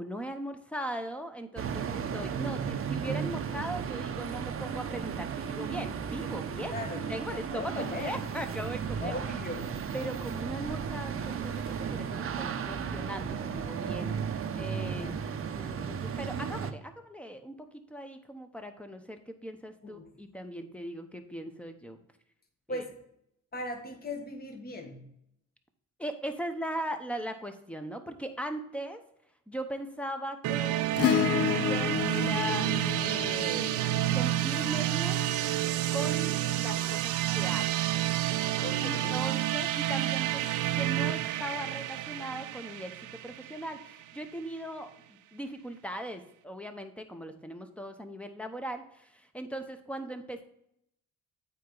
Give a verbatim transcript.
No he almorzado, entonces estoy, no, si, si hubiera almorzado, yo digo, no me pongo a pensar que vivo bien, vivo bien, tengo el estómago lleno, acabo de comer, pero como no he almorzado, entonces estoy funcionando, vivo bien, eh, pero hagámosle, hagámosle un poquito ahí como para conocer qué piensas tú y también te digo qué pienso yo. Pues, Eh, ¿para ti qué es vivir bien? E- Esa es la, la, la cuestión, ¿no? Porque antes yo pensaba que vivir bien era eh, sentirme bien con las cosas que hago. Entonces, y también que, que no estaba relacionado con mi éxito profesional. Yo he tenido dificultades, obviamente, como los tenemos todos a nivel laboral. Entonces, cuando empecé